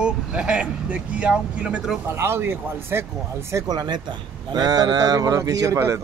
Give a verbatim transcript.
De aquí a un kilómetro. Al lado, viejo, al seco, al seco, la neta. La neta, nah, nah, ahorita, aquí, ahorita